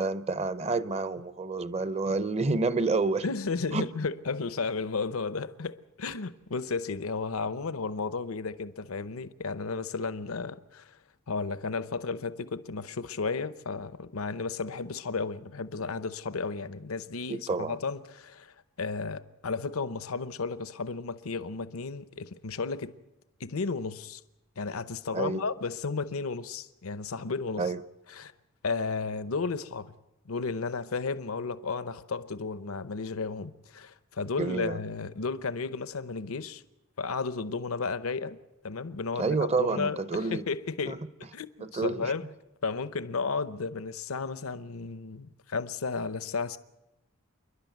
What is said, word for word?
انت قاعد قاعد معاهم وخلاص بقى، اللي هو اللي ينام الاول. قبل فاهم الموضوع ده. بص يا سيدي، هو عموما هو الموضوع بإيدك انت، فاهمني؟ يعني انا مثلا آه، هقول لك، انا الفترة اللي فاتت دي كنت مفشوخ شوية، فمع اني بس بحب صحابي قوي، انا بحب قعدة صحابي قوي، يعني الناس دي اكيد طبعا. صراحة. آه على فكرة هم اصحابي، مش هقول لك اصحابي اللي هم كتير، هم اتنين ات- مش هقول لك ات- اتنين ونص. يعني هتستغربها، ايوه بس هم اتنين ونص، يعني صاحبين ونص. ايوه. آه دول اصحابي، دول اللي انا فاهم اقول لك اه انا اخترت دول، ما ماليش غيرهم. فدول جميل أوي. آه دول كانوا يجوا مثلا من الجيش، فقعدوا الضمنه بقى رايقه، تمام، بنقعد ايوه نلعب طبعا، انت دومنه. تقول لي. هتقول لي. فاهم؟ فممكن نقعد من الساعه مثلا خمسة على الساعه